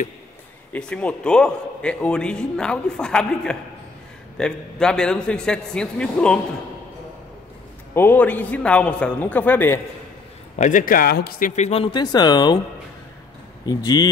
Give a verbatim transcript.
Esse motor é original de fábrica. Deve estar beirando seus setecentos mil quilômetros. Original, moçada. Nunca foi aberto. Mas é carro que sempre fez manutenção. Em dia.